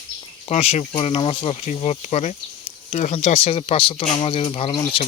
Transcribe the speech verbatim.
কোরআন শরীফ পড়ে নামাজ ঠিক পড়তে পারে। এখন চাচ্ছে যে পাঁচ ওয়াক্ত নামাজ ভালো মনে